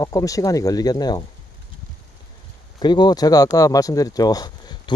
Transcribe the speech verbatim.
조금 시간이 걸리겠네요. 그리고 제가 아까 말씀드렸죠,